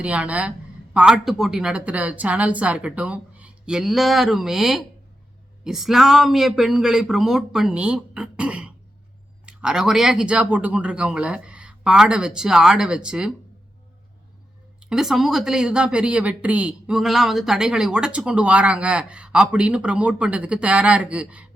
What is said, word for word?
மாதிரியான பாட்டு போட்டி நடத்துகிற சேனல்ஸாக இருக்கட்டும், எல்லாருமே இஸ்லாமிய பெண்களை ப்ரமோட் பண்ணி அரைகுறையாக ஹிஜாப் போட்டு கொண்டிருக்கவங்கள பாட வச்சு ஆட வச்சு இந்த சமூகத்தில் இதுதான் பெரிய வெற்றி, இவங்கெல்லாம் வந்து தடைகளை உடைச்சு கொண்டு வராங்க அப்படின்னு ப்ரமோட் பண்ணுறதுக்கு தயாராக இருக்குது.